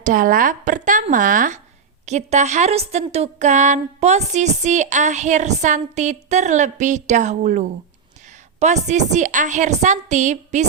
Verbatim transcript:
adalah pertama, kita harus tentukan posisi akhir Santi terlebih dahulu. Posisi akhir Santi bisa